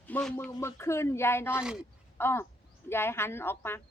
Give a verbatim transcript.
มือมือมือขึ้นยายนอนอ้อยายหันออกมา